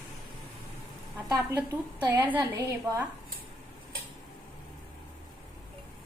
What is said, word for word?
आता आपलं दूध तयार झालंय हे बघा.